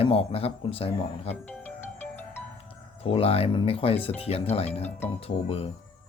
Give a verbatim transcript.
หมอกนะครับคุณสายหมอกนะครับโทรไลน์มันไม่ค่อยเสถียรเท่าไหร่นะต้องโทรเบอร์